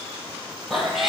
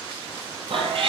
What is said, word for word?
(no speech)